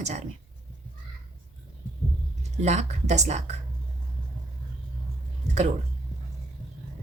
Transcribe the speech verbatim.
हजार में, लाख, दस लाख, करोड़।